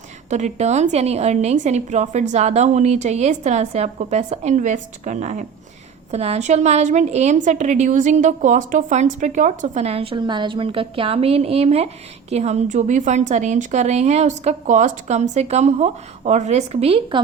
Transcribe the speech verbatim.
तो रिटर्न्स यानी अर्निंग्स यानी प्रॉफिट ज़्यादा होनी चाहिए, इस तरह से आपको पैसा इन्वेस्ट करना है। Financial management aims at reducing the cost of funds procured. So financial management का क्या मेन एम है कि हम जो भी फंड्स अरेंज कर रहे हैं उसका कॉस्ट कम से कम हो और रिस्क भी कम